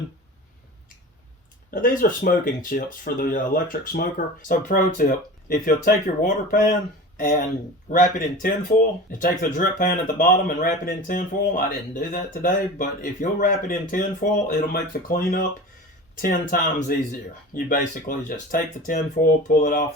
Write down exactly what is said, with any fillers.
Now these are smoking chips for the electric smoker. So pro tip, if you'll take your water pan and wrap it in tin foil, and take the drip pan at the bottom and wrap it in tin foil. I didn't do that today, but if you'll wrap it in tin foil, it'll make the cleanup ten times easier. You basically just take the tin foil, pull it off